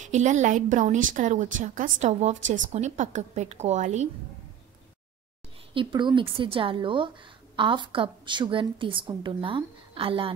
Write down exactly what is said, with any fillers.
ఇలా light brownish colour వచ్చాక stove off చేసుకొని పక్కకు పెట్టుకోవాలి. ఇప్పుడు మిక్సీ జార్లో హాఫ్ కప్ షుగర్ తీసుకుంటున్నాం. అలా